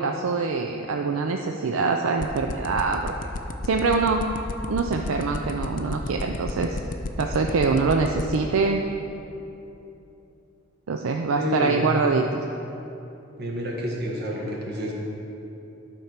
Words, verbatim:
caso de alguna necesidad, ¿sabes? Enfermedad. Siempre uno, uno se enferma aunque no, uno no quiera. Entonces, en caso de que uno lo necesite, entonces va a estar ahí Sí, guardadito. mi- mira que sí, o sea, lo que tú dices